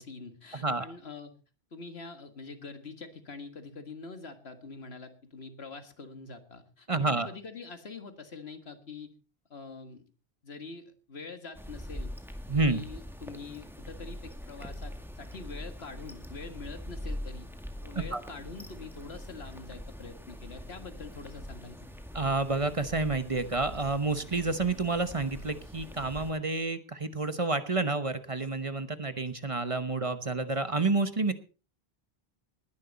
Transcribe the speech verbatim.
Scene. हां. पण अ, तुम्ही ह्या अ, म्हणजे गर्दीच्या ठिकाणी कधी-कधी न जाता तुम्ही म्हणालात, की तुम्ही प्रवास करून जाता. पण मग हां. कधी-कधी असंही होत असेल नाही का, की अ, जरी वेळ जात नसेल, हं. तरी तुम्ही कुठेतरी एक प्रवासासाठी वेळ काढून, वेळ मिळत नसेल तरी, वेळ हां. काढून तुम्ही थोडंसं लांब जायचा प्रयत्न केला. त्याबद्दल थोडंसं सांगाल का? अ, बघा कसं आहे माहिती आहे का, अ, मोस्टली जसं मी तुम्हाला सांगितलं, की कामामध्ये काही थोडंसं वाटलं ना वर-खाली म्हणजे म्हणतात ना टेन्शन आलं, मूड ऑफ झाला, तर आम्ही मोस्टली